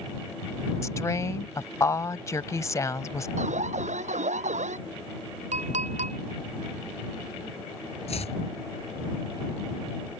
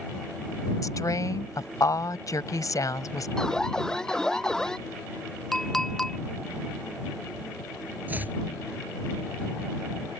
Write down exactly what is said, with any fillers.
String of odd, jerky sounds was